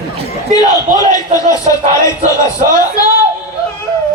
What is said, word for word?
तिला बोलायचं कसं, करायचं कसं